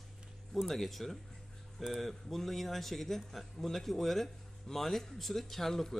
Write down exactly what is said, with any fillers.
Bununla geçiyorum. Ee, bunda yine aynı şekilde bundaki uyarı maliyet, şurada karlılık uyarı.